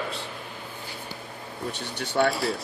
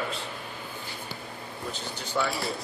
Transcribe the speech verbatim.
which is just like this.